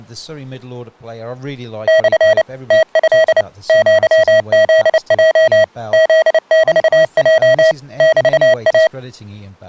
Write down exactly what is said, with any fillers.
The Surrey middle order player, I really like Ollie Pope. Everybody talks about the similarities in the way he bats to Ian Bell. I, I think, and this isn't in any way discrediting Ian Bell,